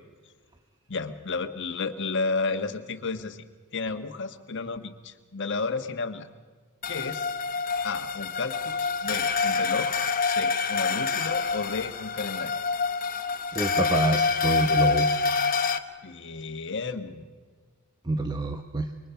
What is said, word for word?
Ya, la- la- la- el acertijo dice así. Tiene agujas, pero no pincha. Da la hora sin hablar. ¿Qué es? A, un cactus. B, un reloj. C, una brújula. O D, un calendario. Está fácil, fue un reloj. Bien. Un reloj, güey.